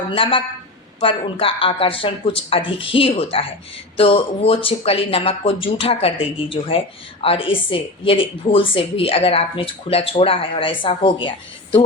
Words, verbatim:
नमक पर उनका आकर्षण कुछ अधिक ही होता है, तो वो छिपकली नमक को जूठा कर देगी जो है। और इससे यदि भूल से भी अगर आपने खुला छोड़ा है और ऐसा हो गया तो